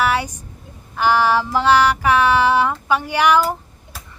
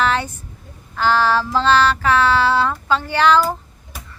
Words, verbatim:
Guys, uh, mga kapangyaw,